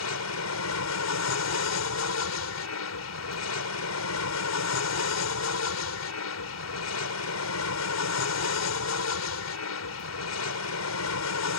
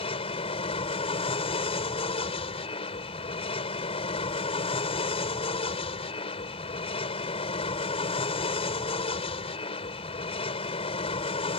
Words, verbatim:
(no speech)